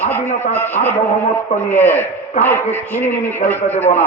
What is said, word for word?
স্বাধীনতা সার্বভৌমত্ব নিয়ে কাউকে চিনিমিনি খেলতে দেব না।